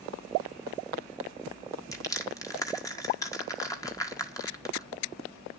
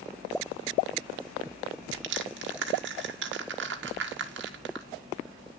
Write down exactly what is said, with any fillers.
(no speech)